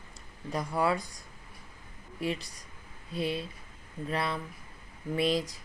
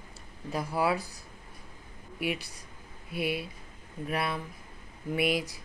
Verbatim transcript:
The horse eats hay, gram, maize,